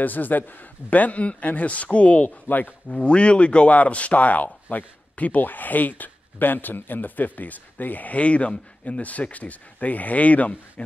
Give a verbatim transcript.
is, is that Benton and his school like really go out of style. Like people hate Benton in the fifties. They hate him in the sixties. They hate him in